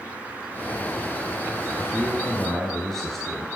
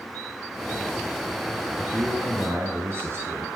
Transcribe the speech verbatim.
If you will come alive, resisted.